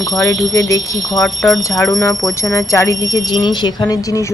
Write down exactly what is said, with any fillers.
ঘরে ঢুকে দেখি ঘর টর ঝাড়ু না, পোছা না, চারিদিকে জিনিস, এখানের জিনিস